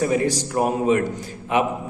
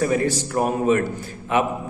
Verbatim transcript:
a very strong word. आप